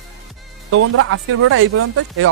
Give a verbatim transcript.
তো বন্ধুরা আজকের ভিডিওটা এই পর্যন্ত।